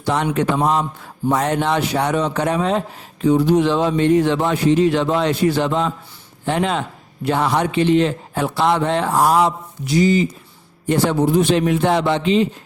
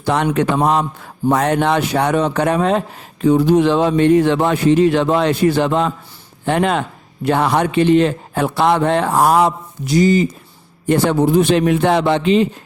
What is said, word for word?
हिंदुस्तान के तमाम मायनात शायरों का करम है कि उर्दू ज़बाँ मेरी ज़बाँ शीरी ज़बाँ ऐसी ज़बाँ है ना जहाँ हर के लिए अलक़ाब है, आप जी ये सब उर्दू से मिलता है। बाकी